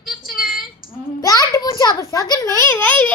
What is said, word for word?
bad பூச்சா அப்ப second வெய் வெய்